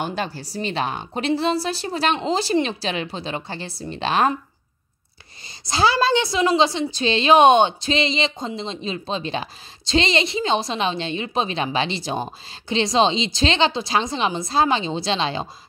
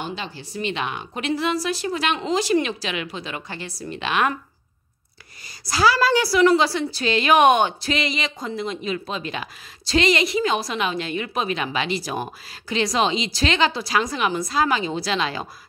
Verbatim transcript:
나온다고 했습니다. 고린도전서 십오 장 오십육 절을 보도록 하겠습니다. 사망에 쏘는 것은 죄요. 죄의 권능은 율법이라. 죄의 힘이 어디서 나오냐? 율법이란 말이죠. 그래서 이 죄가 또 장성하면 사망이 오잖아요.